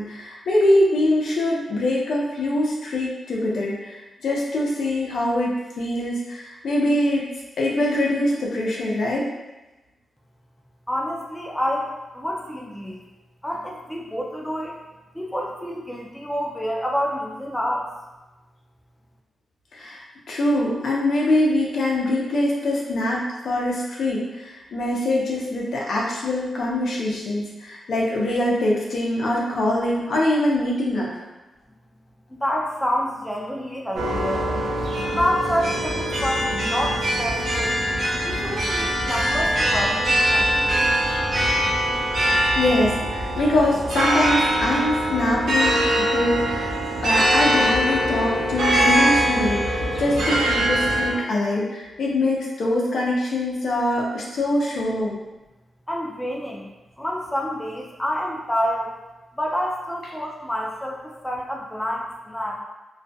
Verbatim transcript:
Maybe we should break a few streak together just to see how it feels. Maybe it's, it will reduce the pressure, right? Honestly, I would feel relief. And if we both do it, we would feel guilty or weird about losing ours. True, and maybe we can replace the snap for a streak messages with the actual conversations like real texting or calling or even meeting up. That sounds genuinely healthier. Not just if it's fun, not stressful. We shouldn't need numbers to validate friendship. Yes, because sometimes I'm snapping people uh, I barely talk to emotionally just to keep the streak alive. It makes those connections uh, so shallow. And draining. On some days, I am tired, but I still force myself to send a blank snap